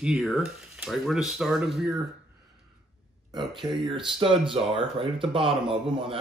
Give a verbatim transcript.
here, right where the start of your, okay, your studs are, right at the bottom of them on that